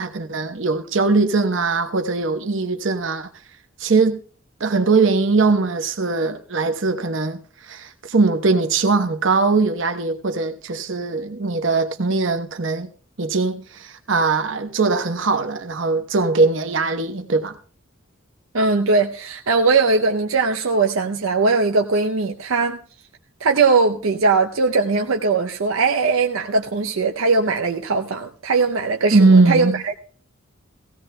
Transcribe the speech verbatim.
他可能有焦虑症啊，或者有抑郁症啊。其实很多原因，要么是来自可能父母对你期望很高，有压力，或者就是你的同龄人可能已经啊、做得很好了，然后这种给你的压力，对吧？嗯，对，哎，我有一个，你这样说，我想起来，我有一个闺蜜，她，她就比较，就整天会给我说，哎哎哎，哪个同学他又买了一套房，他又买了个什么，他又买嗯了。